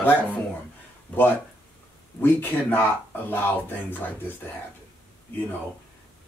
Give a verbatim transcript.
platform, but we cannot allow things like this to happen. You know,